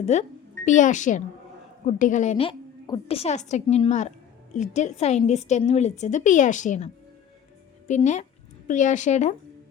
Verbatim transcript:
ഇത് പിയാഷെയാണ്. കുട്ടികളെ കുട്ടിശാസ്ത്രജ്ഞന്മാർ little scientist എന്ന് വിളിച്ചത് പിയാഷെയാണ്. പിന്നെ പിയാഷെയുടെ